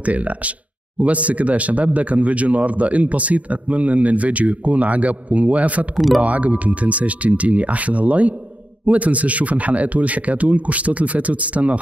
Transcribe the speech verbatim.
تقلقش. وبس كده يا شباب، ده كان فيديو النهارده البسيط. اتمنى ان الفيديو يكون عجبكم وافادكم. لو عجبك ما تنساش تديني احلى لايك، وما تنساش تشوف الحلقات والحكايات والكورسات اللي فاتت وتستنى